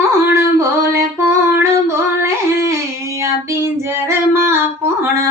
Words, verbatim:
કોણ બોલે કોણ બોલે આ પિંજરમાં કોણ